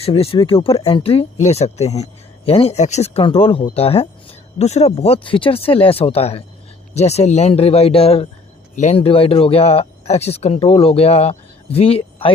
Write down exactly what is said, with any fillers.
इस रेसिपी के ऊपर एंट्री ले सकते हैं, यानी एक्सेस कंट्रोल होता है। दूसरा बहुत फीचर से लेस होता है, जैसे लैंड डिवाइडर लैंड डिवाइडर हो गया, एक्सेस कंट्रोल हो गया, वी आई